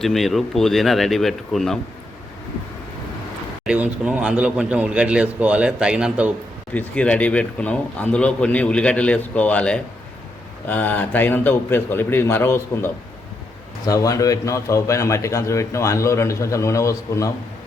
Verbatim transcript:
కొత్తిమీర పుదీనా రెడీ పెట్టుకున్నాం, రెడీ ఉంచుకున్నాం. అందులో కొంచెం ఉల్లిగడ్డలు వేసుకోవాలి, తగినంత పిసికి రెడీ పెట్టుకున్నాం. అందులో కొన్ని ఉల్లిగడ్డలు వేసుకోవాలి, తగినంత ఉప్పు వేసుకోవాలి. ఇప్పుడు ఇది మర పోసుకుందాం. స్టవ్ అంటు పెట్టినాం, స్టవ్ పైన మట్టి కంచం పెట్టినాం. అందులో రెండు చెంచాలు నూనె పోసుకున్నాం.